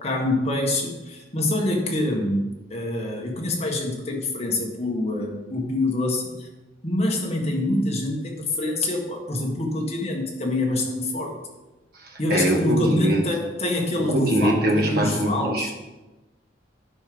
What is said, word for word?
carne, peixe, mas olha que eh, eu conheço mais gente que tem preferência pelo, eh, pelo pinho doce, mas também tem muita gente que tem preferência, por exemplo, pelo continente, que também é bastante forte. E eu vejo É, que o pelo continente continente, tem, tem o aquele continente é um espaço muito usual.